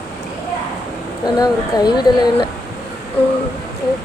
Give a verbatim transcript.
ஆனால் அவர் கைவிடலை என்ன.